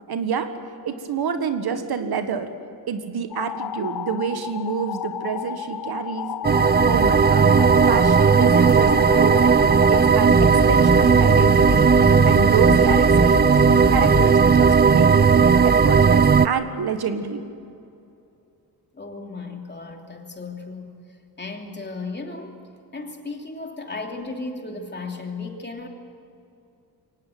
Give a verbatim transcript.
And yet, it's more than just a leather. It's the attitude, the way she moves, the presence she carries. Oh my God, fashion isn't just clothing, it's an extension of identity. And those characters, characters just make it feel effortless and legendary. Oh my God, that's so true. And uh, you know, and speaking of the identity through the fashion, we cannot